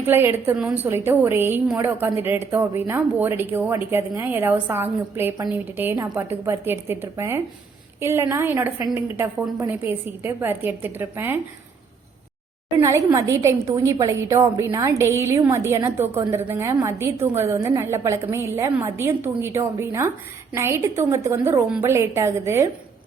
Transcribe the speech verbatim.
எடுத்துடணும்னு சொல்லிட்டு ஒரு எய்மோட உட்காந்துட்டு எடுத்தோம் அப்படின்னா போர் அடிக்கவும் அடிக்காதுங்க. ஏதாவது சாங் ப்ளே பண்ணி விட்டுட்டே நான் பாட்டுக்கு பருத்தி எடுத்துகிட்டு இருப்பேன். இல்லைனா என்னோடய ஃப்ரெண்டுங்கிட்ட ஃபோன் பண்ணி பேசிக்கிட்டு பருத்தி எடுத்துகிட்டு இருப்பேன். ஒரு நாளைக்கு மதிய டைம் தூங்கி பழகிட்டோம் அப்படின்னா டெய்லியும் மதியானம் தூக்கம் வந்துடுதுங்க. மதியம் தூங்குறது வந்து நல்ல பழக்கமே இல்லை. மதியம் தூங்கிட்டோம் அப்படின்னா நைட்டு தூங்குறதுக்கு வந்து ரொம்ப லேட் ஆகுது.